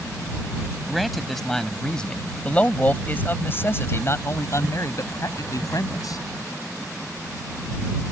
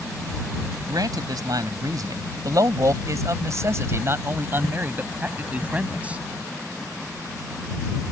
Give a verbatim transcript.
Granted this line of reasoning, the lone wolf is of necessity not only unmarried but practically friendless.